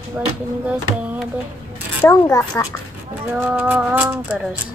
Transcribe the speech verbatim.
Balik ini guys, kayaknya deh. Zong gak kak? Zong terus.